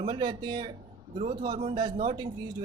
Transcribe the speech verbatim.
Normal रहते हैं। Growth hormone does not increase